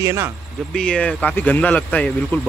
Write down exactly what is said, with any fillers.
ये ना जब भी ये काफ़ी गंदा लगता है, ये बिल्कुल